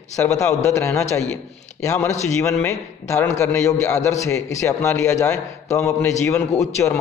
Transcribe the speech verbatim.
सर्वथा उद्धत रहना चाहिए। यह मनुष्य जीवन में धारण करने योग्य आदर्श है। इसे अपना लिया जाए तो हम अपने जीवन को उच्च और